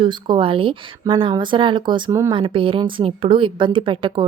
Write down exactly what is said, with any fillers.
చూసుకోవాలి. మన అవసరాల కోసము మన పేరెంట్స్ని ఎప్పుడూ ఇబ్బంది పెట్టకూడదు.